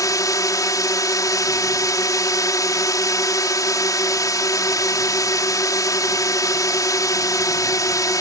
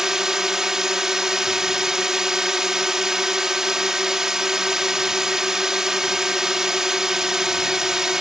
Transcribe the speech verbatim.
(no speech)